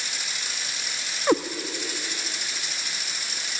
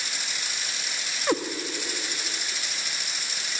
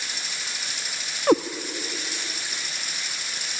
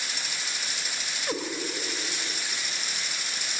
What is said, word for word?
(no speech)